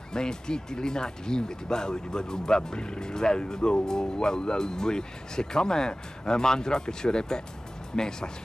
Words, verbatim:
Men titel natt c'est comme un, un mantra que tu répètes, mais ça se